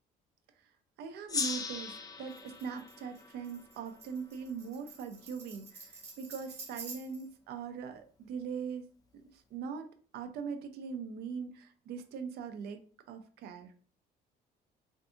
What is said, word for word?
I have noticed that Snapchat friends often feel more forgiving because silence or uh, delays not automatically mean distance or lack of care.